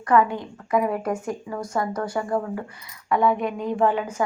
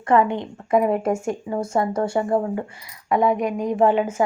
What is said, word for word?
కానీ పక్కన పెట్టేసి నువ్వు సంతోషంగా ఉండు. అలాగే నీ వాళ్ళని